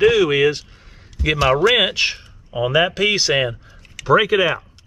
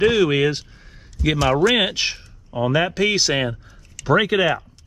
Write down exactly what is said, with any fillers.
do is get my wrench on that piece and break it out.